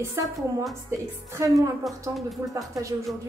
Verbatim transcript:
Et ça pour moi, c'était extrêmement important de vous le partager aujourd'hui.